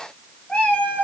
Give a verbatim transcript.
(no speech)